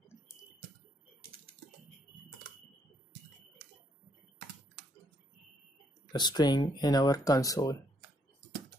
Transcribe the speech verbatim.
the string in our console.